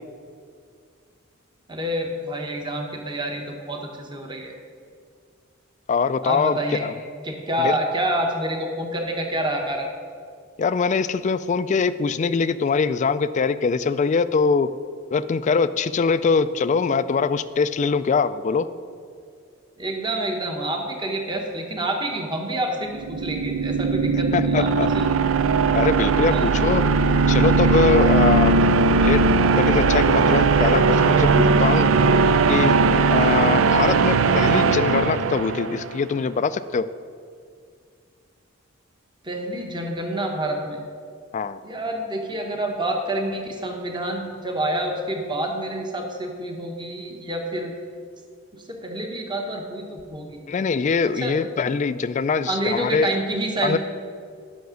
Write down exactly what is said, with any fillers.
अरे भाई एग्जाम की तैयारी तो बहुत अच्छे से हो रही है। और आप बताओ बताइए क्या। कि क्या मेरा क्या आज मेरे को फोन करने का क्या रहा कारण। यार मैंने इसलिए तुम्हें फोन किया ये पूछने के लिए कि तुम्हारी एग्जाम की तैयारी कैसे चल रही है। तो अगर तुम कह रहे हो अच्छी चल रही तो चलो मैं तुम्हारा कुछ टेस्ट ले लूं क्या, बोलो। एकदम एकदम आप भी करिए टेस्ट, लेकिन आप ही क्यों, हम भी आपसे कुछ पूछ लेंगे, ऐसा कोई दिक्कत नहीं है, आप पूछिए। अरे बिल्कुल यार पूछो। चलो तब अ, मुझे बड़ी अच्छा है कि मैं तुम्हें पहला प्रश्न से पूछता हूँ कि अ, भारत में पहली जनगणना कब हुई थी, इसकी ये तुम मुझे बता सकते हो। पहली जनगणना भारत हाँ। में, यार देखिए अगर आप बात करेंगे कि संविधान जब आया उसके बाद मेरे हिसाब से हुई होगी, या फिर उससे पहले भी एक आध बार हुई तो होगी। नहीं नहीं, ये अच्छा, ये पहली जनगणना जिस- अंग्रेजों के हमारे टाइम की ही अंग्र, शायद।